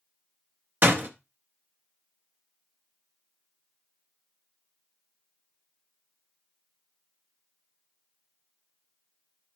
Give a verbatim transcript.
(no speech)